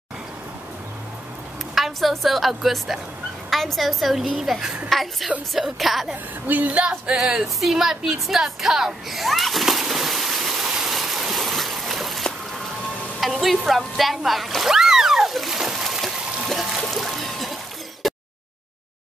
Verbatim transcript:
I'm so-so Augusta. I'm so-so Liva. I'm so-so Carla. We love uh, see my beats dot com. And we from Denmark.